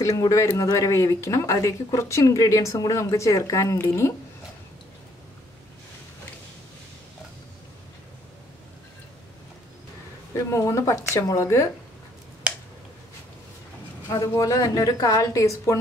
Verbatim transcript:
ും കൂടി വരുന്നത് വരെ വേവിക്കണം. അതിലേക്ക് കുറച്ച് ഇൻഗ്രീഡിയൻസും കൂടി നമുക്ക് ചേർക്കാനുണ്ട്. ഇനി ഒരു മൂന്ന് പച്ചമുളക്, അതുപോലെ തന്നെ ഒരു കാൽ ടീസ്പൂൺ